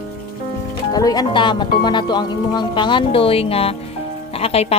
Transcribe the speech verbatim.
Kaloy anta matuman nato ang imuhang pangandoy nga naa kay